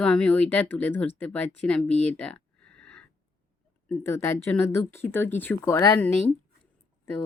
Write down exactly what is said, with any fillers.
তো আমি ওইটা তুলে ধরতে পারছি না বিয়েটা, তো তার জন্য দুঃখিত, কিছু করার নেই। তো